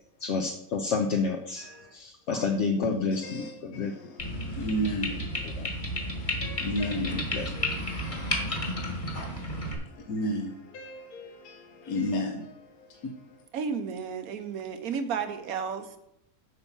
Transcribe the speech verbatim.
It was, it was something else. Pastor Jay, God bless you. God bless you. Amen. Amen. God bless you. Amen. Amen. Amen. Amen. Anybody else